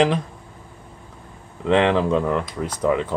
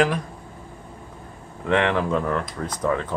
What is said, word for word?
then I'm gonna restart the call.